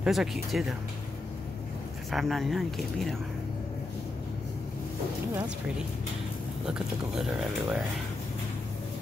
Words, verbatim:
Those are cute too, though. For five ninety-nine, you can't beat them. Oh, that's pretty. Look at the glitter everywhere.